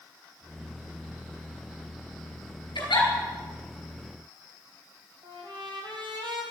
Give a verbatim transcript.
(no speech)